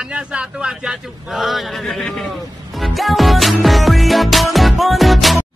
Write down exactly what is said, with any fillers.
Hanya satu aja cukup.